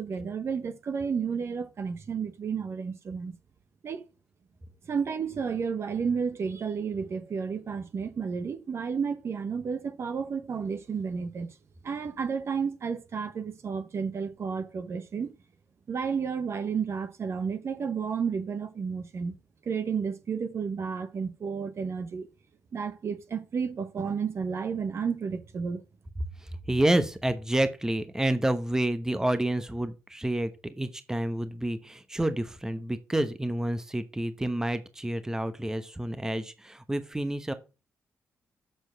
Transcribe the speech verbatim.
together, we'll discover a new layer of connection between our instruments. Like sometimes uh, your violin will take the lead with a fiery, passionate melody, while my piano builds a powerful foundation beneath it. And other times I'll start with a soft, gentle chord progression, while your violin wraps around it like a warm ribbon of emotion, creating this beautiful back and forth energy that keeps every performance alive and unpredictable. Yes, exactly. And the way the audience would react each time would be so different because in one city they might cheer loudly as soon as we finish a